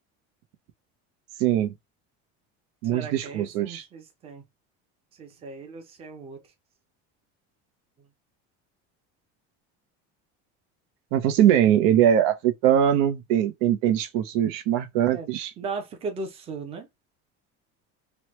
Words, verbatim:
Sim, muitas Será que é esse? Não desculpas. sei se tem. Não sei se é ele ou se é o outro. Mas fosse bem, ele é africano, tem, tem, tem discursos É, marcantes. da África do Sul, né?